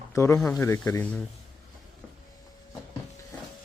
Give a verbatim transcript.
ਤੋਰੋ ਹਾਂ ਫਿਰ ਇੱਕ ਵਾਰੀ ਇਹਨਾਂ